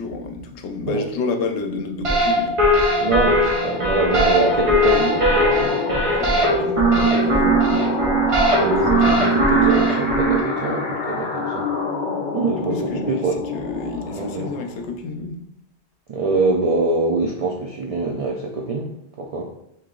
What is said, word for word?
Toujours, on est toujours, bah, j'ai toujours la balle de, de notre copine. Non, mais je pense dans la ce que je dis, c'est qu'il est censé venir avec sa copine. Euh, bah oui, je pense que si, il vient avec sa copine. Pourquoi?